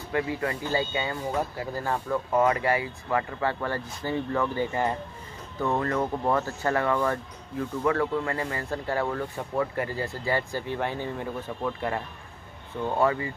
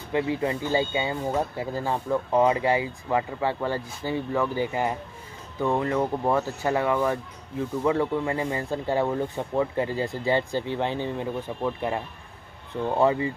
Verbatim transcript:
इस पर भी ट्वेंटी लाइक का एम होगा, कर देना आप लोग। और गाइस वाटर पार्क वाला जिसने भी ब्लॉग देखा है तो उन लोगों को बहुत अच्छा लगा होगा। यूट्यूबर लोग को भी मैंने मेंशन करा, वो लोग सपोर्ट करे, जैसे जैद सफ़ी भाई ने भी मेरे को सपोर्ट करा। सो और भी